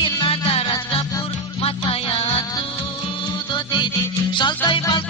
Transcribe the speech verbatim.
(no speech)